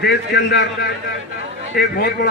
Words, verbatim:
देश के अंदर एक बहुत बड़ा